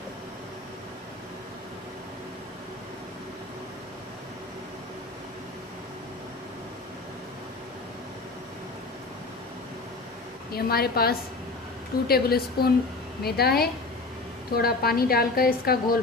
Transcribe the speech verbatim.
ये हमारे पास to table spoon मैदा है। थोड़ा पानी डालकर इसका घोल